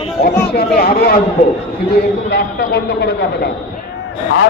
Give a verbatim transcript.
অফিসে আমি আরো আসবো, কিন্তু এরকম রাস্তা বন্ধ করা যাবে না।